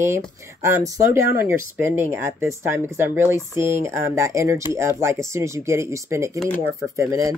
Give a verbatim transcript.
Um, slow down on your spending at this time because I'm really seeing um, that energy of like as soon as you get it, you spend it. Give me more for feminine.